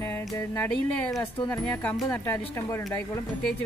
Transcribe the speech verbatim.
നടയിലെ വസ്തു എന്ന് പറഞ്ഞാൽ കമ്പ് നട്ടാൽ ഇഷ്ടം പോലെ ഉണ്ടായിക്കോളും. പ്രത്യേകിച്ച്